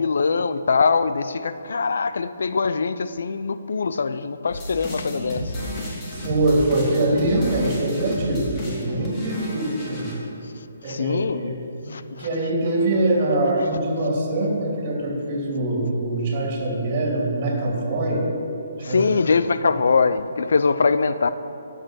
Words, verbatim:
vilão e tal, e daí você fica, caraca, ele pegou a gente assim no pulo, sabe? A gente não tava esperando uma coisa dessa. Foi, foi, ali realmente, foi certinho. Sim. Que aí teve a continuação daquele ator que fez o, o Charles Xavier, o McAvoy. Sim, James McAvoy, que ele fez o Fragmentar.